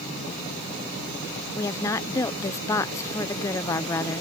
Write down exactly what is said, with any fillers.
We have not built this box for the good of our brother.